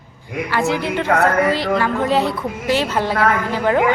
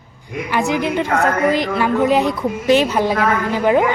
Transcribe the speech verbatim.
আজিৰ দিনটোত সঁচাকৈ নামঘৰলৈ আহি খুবেই ভাল লাগে নহয়নে বাৰু?